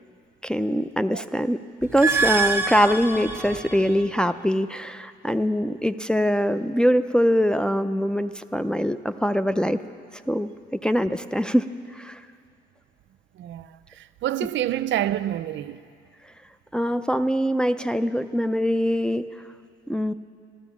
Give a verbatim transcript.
Can understand because uh, traveling makes us really happy, and it's a beautiful uh, moments for my for our life. So I can understand. Yeah. What's your favorite childhood memory? Uh, for me, my childhood memory.